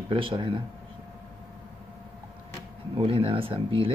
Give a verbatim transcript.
بريشر هنا، نقول هنا مثلا بي